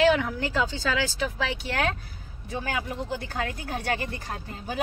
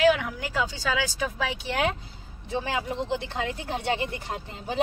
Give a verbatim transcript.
और हमने काफी सारा स्टफ बाय किया है जो मैं आप लोगों को दिखा रही थी। घर जाके दिखाते हैं।